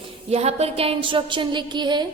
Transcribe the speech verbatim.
यहाँ पर क्या इंस्ट्रक्शन लिखी है,